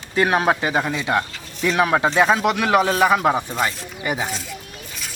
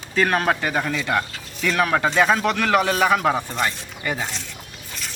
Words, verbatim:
তিন নাম্বারটা দেখেন, এটা তিন নাম্বারটা দেখেন, পদ্মিনী ললের লাখান বার আছে ভাই, এ দেখেন